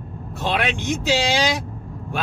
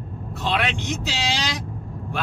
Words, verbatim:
これ見て